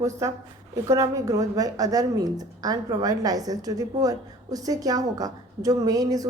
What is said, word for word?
boost up economic growth by other means and provide license to the poor। उससे क्या होगा, जो main इस